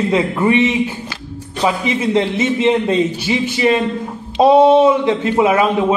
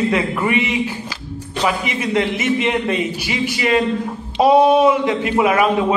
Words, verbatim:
the Greek, but even the Libyan, the Egyptian, all the people around the world.